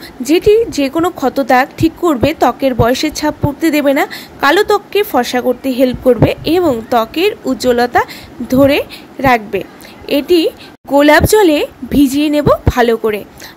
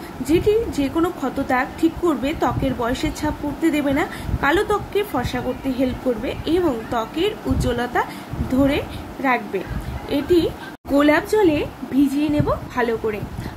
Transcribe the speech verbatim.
যেটি যে কোনো ক্ষত দাগ ঠিক করবে, ত্বকের বয়সের ছাপ পড়তে দেবে না, কালো ত্বককে ফর্সা করতে হেল্প করবে এবং ত্বকের উজ্জ্বলতা ধরে রাখবে। এটি গোলাপ জলে ভিজিয়ে নেব ভালো করে।